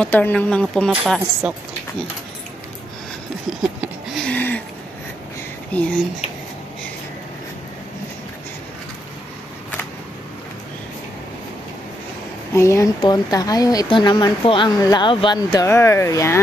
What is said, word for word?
motor ng mga pumapasok. Ayan. Ayan. Ayan, punta kayo. Ito naman po ang lavender. Ayan.